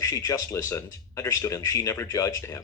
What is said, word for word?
She just listened, understood, and she never judged him.